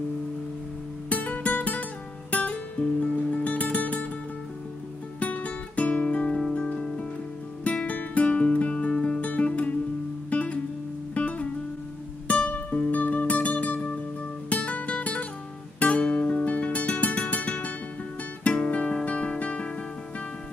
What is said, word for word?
(no speech)